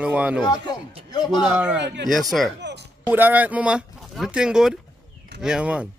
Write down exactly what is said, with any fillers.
I want to know. Good, alright. Yes, sir. Good, alright, mama? Everything good? Yeah, man.